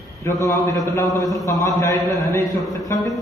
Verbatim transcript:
ഇരുപത്തൊന്നാമത് ഇരുപത്തിരണ്ടാമത്തെ വയസ്സിൽ സമാധിയായിട്ട് എന്നെ ഈശോ